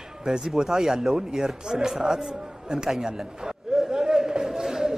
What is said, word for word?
በዚህ ቦታ ያለውን የርድ ስነ ስርዓት እንቃኛለን።